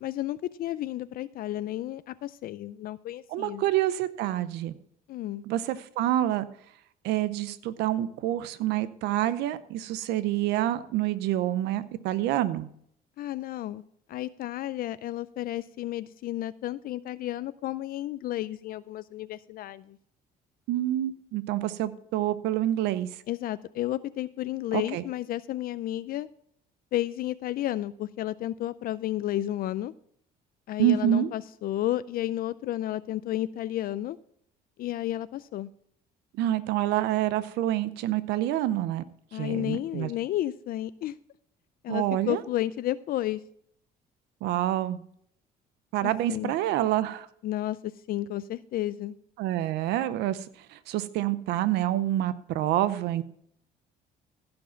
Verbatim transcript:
mas eu nunca tinha vindo pra Itália, nem a passeio, não Uma conhecia. curiosidade, Hum. você fala, eh, de estudar um curso na Itália, isso seria no idioma italiano? Ah, não. A Itália, ela oferece medicina tanto em italiano como em inglês em algumas universidades. Hum, então você optou pelo inglês. Exato, eu optei por inglês, Ok. mas essa minha amiga fez em italiano, porque ela tentou a prova em inglês um ano, aí ela não Uhum. passou, e aí no outro ano ela tentou em italiano, e aí ela passou. Ah, então ela era fluente no italiano, né, Ai, porque, né, nem imagi nem isso, hein. Ela ficou Olha. fluente depois. Uau, parabéns pra Sim. ela. Nossa, sim, com certeza. É, s sustentar, né, uma prova em